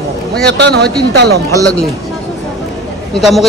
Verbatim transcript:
মই এটা নহয় তিনটা লম ভাল লাগলি নিকামকে